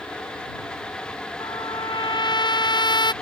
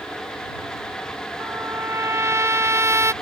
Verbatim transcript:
(no speech)